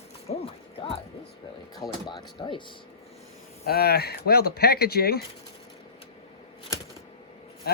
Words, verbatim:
Oh my god, this is really a color box. Nice. Uh, well, the packaging